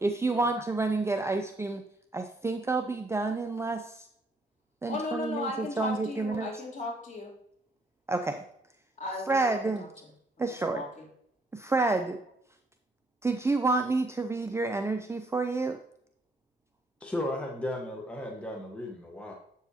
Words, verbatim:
if you want to run and get ice cream, I think I'll be done in less than oh, twenty no, no, no. minutes. I can talk to you. Minutes. I can talk to you. Okay. I Fred, the short. Fred, did you want me to read your energy for you? Sure, I hadn't gotten a, I hadn't gotten a reading in a while.